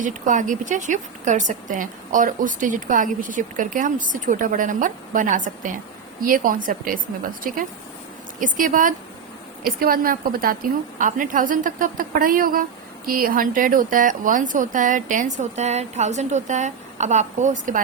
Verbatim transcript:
Digit को आगे पीछे शिफ्ट कर सकते हैं और उस डिजिट को आगे पीछे शिफ्ट करके हम इससे छोटा बड़ा नंबर बना सकते हैं। ये कॉन्सेप्ट है इसमें बस, ठीक है। इसके बाद इसके बाद मैं आपको बताती हूँ, आपने थाउजेंड तक तो अब तक पढ़ा ही होगा कि हंड्रेड होता है, वंस होता है, टेंस होता है, थाउजेंड होता है। अब आपको उसके बारे